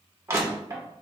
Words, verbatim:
(no speech)